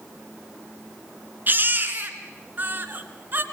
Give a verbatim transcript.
(no speech)